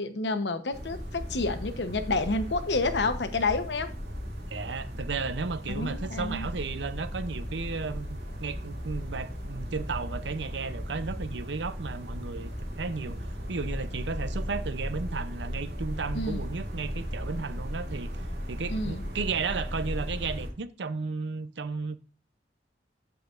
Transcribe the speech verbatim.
ngầm ở các nước phát triển như kiểu Nhật Bản, Hàn Quốc gì đấy phải không? Phải cái đấy không em? Dạ, thực ra là nếu mà kiểu ừ, mà thích à. sống ảo thì lên đó có nhiều cái ngay và trên tàu và cả nhà ga đều có rất là nhiều cái góc mà mọi người khá nhiều. Ví dụ như là chị có thể xuất phát từ ga Bến Thành là ngay trung tâm ừ. của quận nhất, ngay cái chợ Bến Thành luôn đó, thì thì cái ừ. cái ga đó là coi như là cái ga đẹp nhất trong trong